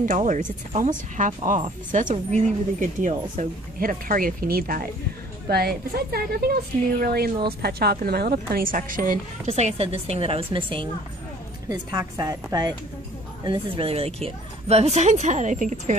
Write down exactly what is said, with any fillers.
dollars. It's almost half off, so that's a really, really good deal. So hit up Target if you need that. But besides that, nothing else new really in the Littlest Pet Shop and the My Little Pony section. Just like I said, this thing that I was missing, this pack set, but, and this is really, really cute. But besides that, I think it's pretty